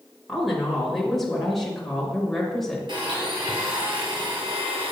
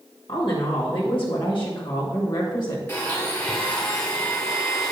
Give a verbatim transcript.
All in all, it was what I should call a representative